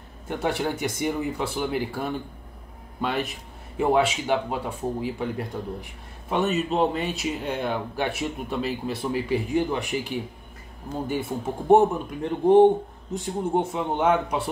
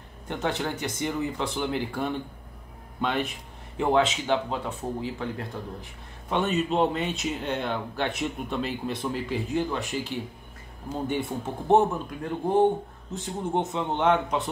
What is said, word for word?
Tentar tirar em terceiro e ir para Sul-Americano, mas eu acho que dá para o Botafogo ir para Libertadores. Falando individualmente, é, o Gatito também começou meio perdido. Eu achei que a mão dele foi um pouco boba no primeiro gol. No segundo gol foi anulado, passou